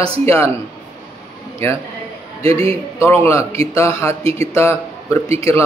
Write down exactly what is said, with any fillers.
kasihan ya. Jadi tolonglah kita, hati kita berpikirlah